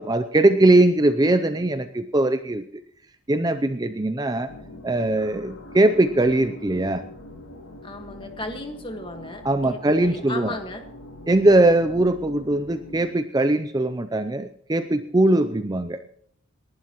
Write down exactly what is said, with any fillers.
அது கிடைக்கலையேங்கிற வேதனை எனக்கு இப்ப வரைக்கும் இருக்கு. என்ன அப்படின்னு கேட்டீங்கன்னா, அ கேப்பை களி இருக்கு இல்லையா? ஆமாங்க. களின்னு சொல்லுவாங்க. ஆமா, கேப்பை களின்னு களி. சொல்லுவோம். ஆமாங்க. எங்க ஊர பக்கட்டு வந்து கேப்பை களின்னு சொல்ல மாட்டாங்க. கேப்பை கூழு அப்படிம்பாங்க.